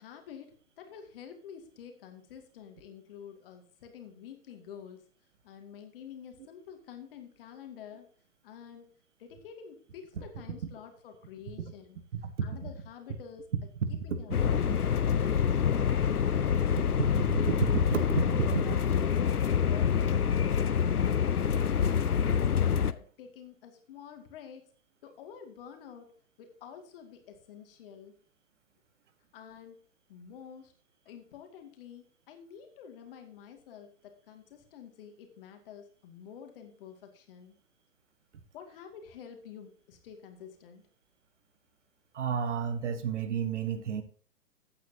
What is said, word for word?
Habit that will help me stay consistent include uh, setting weekly goals and maintaining a simple content calendar and dedicating fixed time slot for creation. Another habit is uh, keeping a regular notification on my phone so that I know when new work is uploaded. And uh, taking a small breaks to avoid burnout will also be essential. And most importantly, I need to remind myself that consistency it matters more than perfection. What habit helped you stay consistent? Uh, there's many, many things.